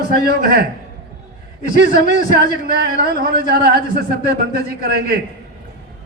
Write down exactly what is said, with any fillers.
सहयोग है। इसी जमीन से आज एक नया ऐलान होने जा रहा है जिसे सत्य बंदे जी करेंगे।